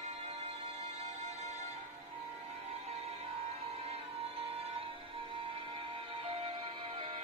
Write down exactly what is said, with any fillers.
(no speech)